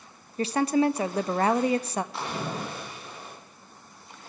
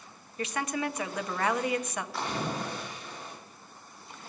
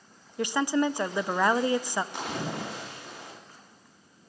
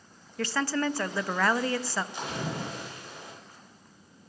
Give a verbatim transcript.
Your sentiments are liberality itself.